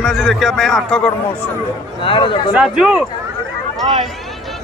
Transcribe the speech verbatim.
देखिए आठगड़ महोत्सव राजू।